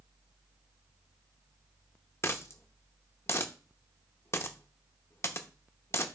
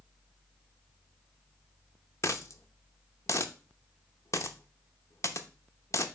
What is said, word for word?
(no speech)